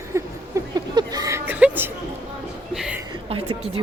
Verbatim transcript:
Kaç. Artık gidiyor.